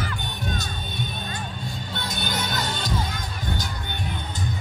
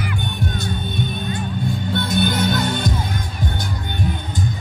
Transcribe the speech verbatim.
(no speech)